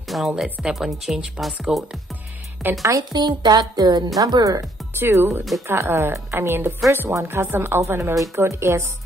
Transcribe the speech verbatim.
Now let's tap on change passcode. And I think that the number two, the uh, I mean the first one, custom alphanumeric code, is